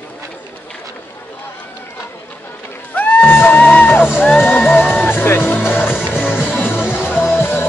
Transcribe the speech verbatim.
Good.